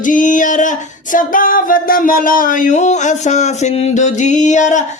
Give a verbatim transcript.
जीअर सकाफ़त मल्हायूं असां सिंध जीअर।